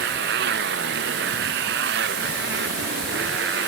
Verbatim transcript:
(no speech)